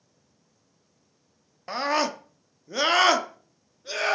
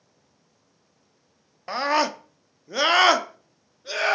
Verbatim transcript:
Ah! Ah!